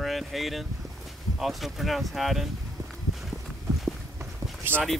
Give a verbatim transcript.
and Hayden, also pronounced Haddon. It's not even